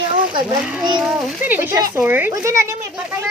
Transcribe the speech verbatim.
Pwede, hindi siya sword. Pwede na niyo may patay.